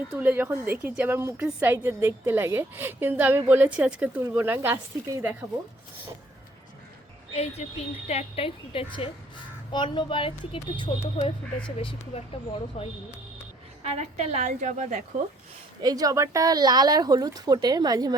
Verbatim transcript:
তুলে যখন দেখেছি আমার মুখের সাইজের দেখতে লাগে, কিন্তু আমি বলেছি আজকে তুলবো না, গাছ থেকেই দেখাবো। এই যে পিঙ্কটা একটাই ফুটেছে, অন্যবারের থেকে একটু ছোট হয়ে ফুটেছে, বেশি খুব একটা বড় হয়নি। আর একটা লাল জবা দেখো, এই জবাটা লাল আর হলুদ ফোটে মাঝে মাঝে।